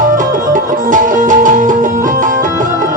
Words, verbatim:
(no speech)